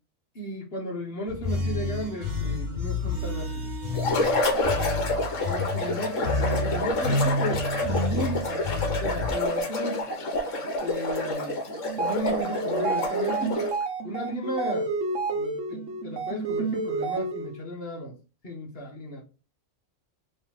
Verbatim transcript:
Y cuando los limones son así de grandes, eh, no son tan ácidos. Una lima te, te la puedes comer sin problemas, sin echarle nada más, sin sal ni nada.